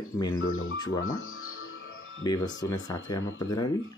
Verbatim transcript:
મેંદો લઉં છું. આમાં બે વસ્તુને સાથે આમાં પધરાવી